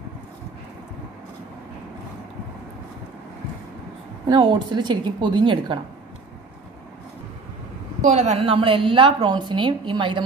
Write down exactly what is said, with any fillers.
പിന്നെ ഓട്സിൽ ശരിക്കും പൊതിഞ്ഞെടുക്കണം. അതുപോലെ തന്നെ നമ്മൾ എല്ലാ പ്രോൺസിനെയും ഈ മൈദ